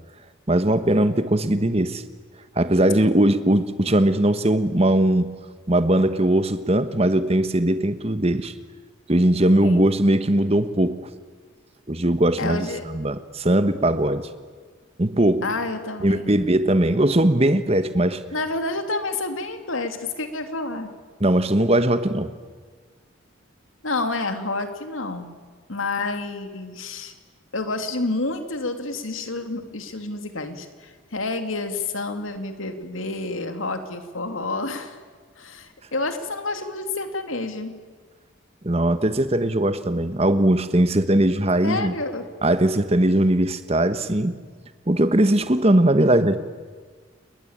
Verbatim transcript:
Mas uma pena não ter conseguido ir nesse. Apesar de hoje, u- ultimamente não ser uma, um- uma banda que eu ouço tanto, mas eu tenho C D, tenho tudo deles. Porque hoje em dia meu Sim. gosto meio que mudou um pouco. Hoje eu gosto É, mais de hoje. samba, samba e pagode. Um pouco. Ah, eu também. M P B também. Eu sou bem eclético, mas. Na verdade, eu também sou bem eclética, isso que eu queria falar. Não, mas tu não gosta de rock, não. Não, é, rock não. Mas eu gosto de muitos outros estilos, estilos musicais. Reggae, samba, M P B, rock, forró. Eu acho que você não gosta muito de sertanejo. Não, até de sertanejo eu gosto também. Alguns. Tem sertanejo raiz, Sério? aí tem sertanejo universitário, sim. O que eu cresci escutando, na verdade, né?